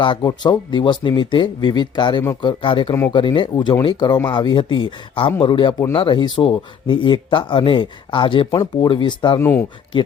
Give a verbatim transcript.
શાકોત્સવ દિવસ નિમિત્તે વિવિધ કાર્યક્રમો કરીને ઉજવણી કરવામાં આવી હતી। આમ મરુડિયાપોળના રહીશોની એકતા અને આજે પણ પોળ વિસ્તારનું